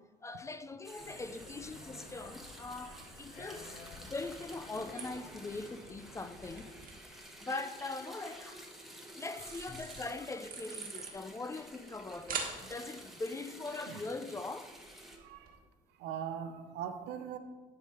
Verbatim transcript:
Uh, like looking at the education system, uh, it is built in an organized way to teach something. But uh, no, like, let's see of the current education system. What do you think about it? Does it build for a real job? Uh, after